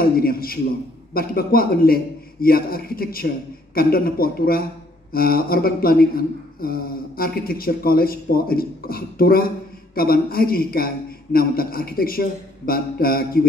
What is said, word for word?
Engineer Shalom. Baki bakwa benle yak architecture kandan po tura uh, urban planning and uh, architecture college po uh, tura kaban aji kai namutak architecture but uh,